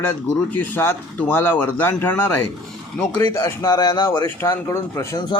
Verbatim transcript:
गुरुची साथ तुम्हाला वरदान ठरणार आहे. नोकरीत असणाऱ्यांना वरिष्ठांकडून प्रशंसा